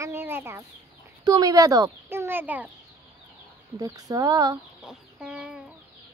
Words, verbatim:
আমি বেদব তুমি বেদব তুমি বেদব দেখছো